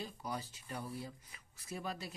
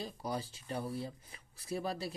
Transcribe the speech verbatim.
Cos theta हो गया। उसके बाद देखिए